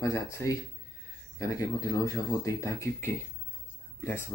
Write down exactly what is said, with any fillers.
Rapaziada, isso aí. Quero que eu vou longe, eu vou deitar aqui porque dessa